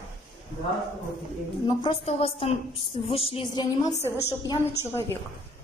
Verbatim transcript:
Да, ну просто у вас там вышли из реанимации, вы же пьяный человек.